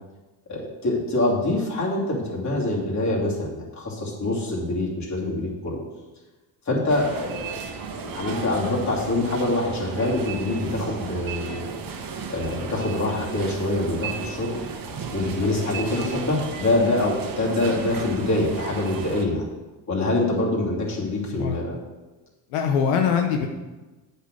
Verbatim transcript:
آآ ت تقضّيه في حاجة أنت بتحبها زي القراية مثلًا، يعني تخصّص نُص البريك مش لازم البريك كلّه، فأنت يعني أنت جرّبت على سبيل المثال واحد شغّال وفي البريك بتاخد آآ بتاخد راحة كده شوية من ضغط الشغل وبتمارس حاجة أنت بتحبها، ده ده أو ده ده ده في البداية حاجة مبدئية يعني، والّا هل أنت برضه ما عندكش بريك في هو ال لأ، هو أنا عندي